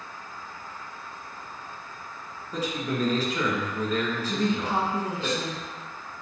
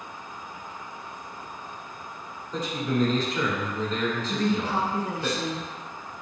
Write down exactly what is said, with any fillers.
But you can make these terms where they're insistent on. That Depopulation.